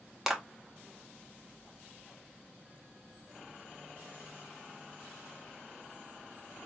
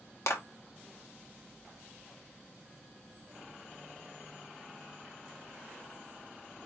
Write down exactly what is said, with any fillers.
(no speech)